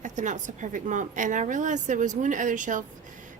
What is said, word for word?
at the Not So Perfect Mom, and I realized there was one other shelf